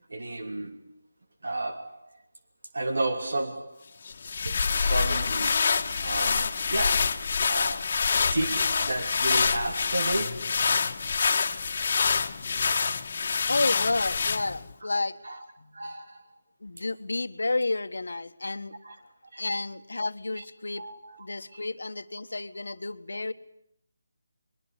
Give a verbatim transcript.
any, uh, I don't know, some, some uh, yeah, teachings that you have for me? Oh, God, yeah. Like, do, be very organized and and have your script, the script and the things that you're gonna do very